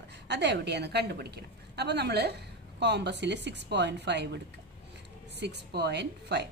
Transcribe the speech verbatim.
അതെവിടെയാണ് കണ്ടുപിടിക്കണം. അപ്പോൾ നമ്മൾ കോമ്പസിൽ സിക്സ് പോയിന്റ് ഫൈവ് എടുക്കുക. Six point five